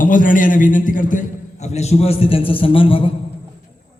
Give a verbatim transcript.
अमोद राणे यांना विनंती करतोय आपल्या शुभ हस्ते त्यांचा सन्मान व्हावा.